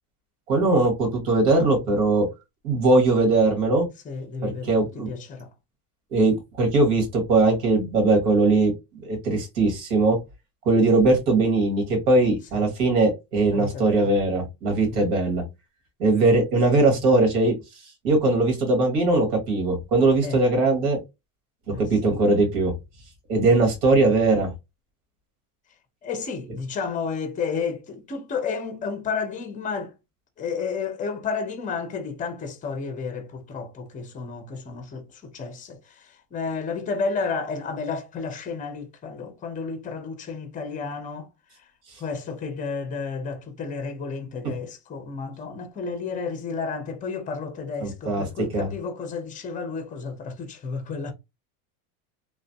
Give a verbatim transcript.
Quello non ho potuto vederlo, però voglio vedermelo Se devi perché vederlo, ho, ti piacerà. e- perché ho visto poi anche, vabbè, quello lì è tristissimo, quello di Roberto Benigni, che poi Sì, alla fine è la una vita è storia bella. vera, la vita è bella, è, ver- è una vera storia, cioè io quando l'ho visto da bambino non lo capivo, quando l'ho visto da Eh, grande l'ho eh capito sì. ancora di più, ed è una storia vera. Eh sì, diciamo, è, è- è- tutto è un, è un paradigma, è, è- è un paradigma anche di tante storie vere purtroppo che sono, che sono su- successe. Eh, La vita è bella era, eh, vabbè, la- quella scena lì, quando, quando lui traduce in italiano questo che da, da- da tutte le regole in tedesco, Madonna, quella lì era esilarante. Poi io parlo tedesco, per cui Fantastica. capivo cosa diceva lui e cosa traduceva quella.